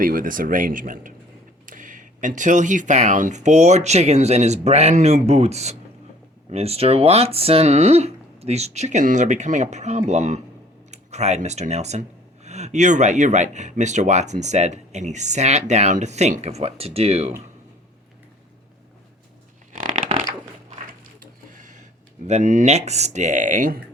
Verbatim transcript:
with this arrangement. Until he found four chickens in his brand new boots. "Mister Watson, these chickens are becoming a problem," cried Mister Nelson. "You're right, you're right," Mister Watson said, and he sat down to think of what to do. The next day,